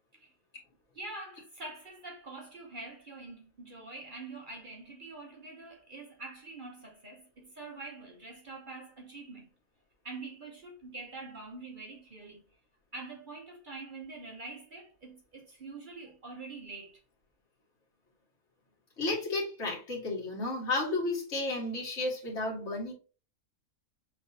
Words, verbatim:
Yeah, the success that cost you health, your in- joy, and your identity altogether is actually not success. It's survival dressed up as achievement. And people should get that boundary very clearly. At the point of time when they realize that it's it's usually already late. Let's get practical, you know. How do we stay ambitious without burning?